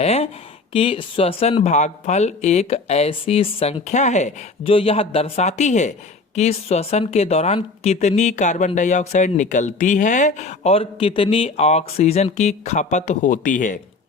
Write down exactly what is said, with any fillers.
है कि श्वसन भागफल एक ऐसी संख्या है जो यह दर्शाती है कि श्वसन के दौरान कितनी कार्बन डाइऑक्साइड निकलती है और कितनी ऑक्सीजन की खपत होती है।